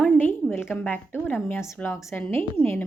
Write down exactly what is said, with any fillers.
అండి welcome back to Ramya's vlogs అండి. నేను